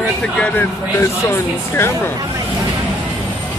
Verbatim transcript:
I have to get it, this on camera.